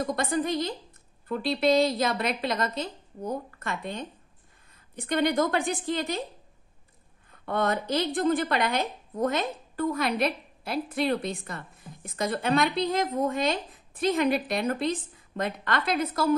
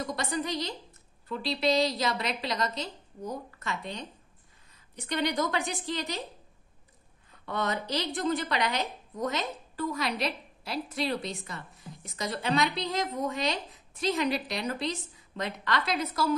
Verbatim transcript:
को पसंद है, ये रोटी पे या ब्रेड पे लगा के वो खाते हैं। इसके मैंने दो परचेस किए थे और एक जो मुझे पड़ा है वो है two hundred and three rupees का। इसका जो एमआरपी है वो है three hundred ten rupees, but after discount